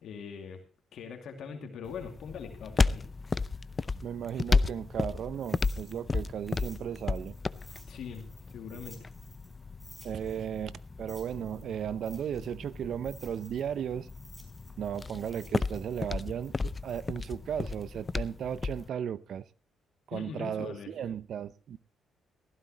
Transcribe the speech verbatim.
eh, qué era exactamente, pero bueno, póngale que va por ahí. Me imagino que en carro no, es lo que casi siempre sale. Sí, seguramente. Eh, pero bueno, eh, andando dieciocho kilómetros diarios, no, póngale que a usted se le vayan, eh, en su caso, setenta, ochenta lucas contra doscientas.